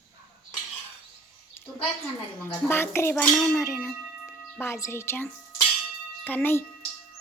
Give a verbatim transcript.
तू काय खाणार आहे मग? भाकरी बनवणार आहे ना बाजरीच्या का नाही?